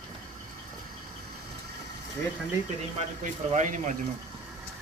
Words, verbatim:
ਇਹ ਠੰਡੀ ਤੇਰੀ ਮੱਝ ਕੋਈ ਪਰਵਾਹ ਹੀ ਨਹੀਂ ਮੱਝ ਨੂੰ।